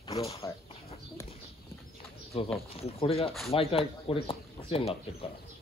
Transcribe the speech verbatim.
はい。そうそう。これが毎回これ癖になってるから。